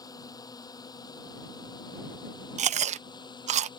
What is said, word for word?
(no speech)